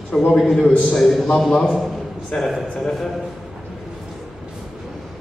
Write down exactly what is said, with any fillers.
So what we can do is say love, love. ثلاثة ثلاثة.